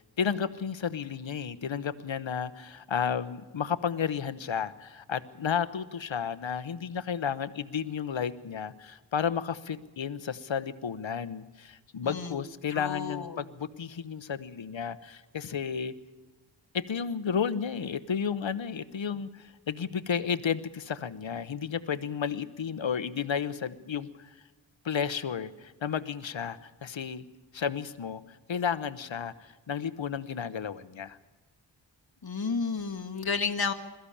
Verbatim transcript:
Tinanggap niya yung sarili niya, eh, tinanggap niya na, um, makapangyarihan siya at natuto siya na hindi niya kailangan i-dim yung light niya para maka-fit in sa sa lipunan. Hmm, Bagkus kailangan niyang true. pagbutihin yung sarili niya kasi ito yung role niya, eh, ito yung ano, eh, ito yung nagbibigay identity sa kanya. Hindi niya puwedeng maliitin or i-deny yung sa yung pleasure na maging siya kasi siya mismo kailangan siya ng lipunang ginagalawan niya. Hmm, galing nam